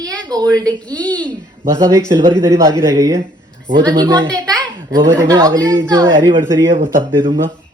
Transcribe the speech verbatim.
ये गोल्ड की। बस अब एक सिल्वर की दरी बाकी रह गई है, वो तो मैंने वो मैं तुम्हें अगली जो एनिवर्सरी है वो तब दे दूंगा।